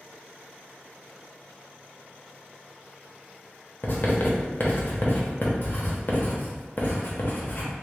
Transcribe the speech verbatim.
(no speech)